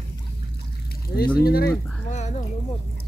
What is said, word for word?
Ayusin nyo na rin, mga ano, lumot.